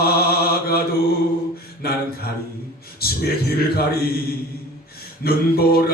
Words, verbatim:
나가도 나는 가리 수의 길을 가리 눈보라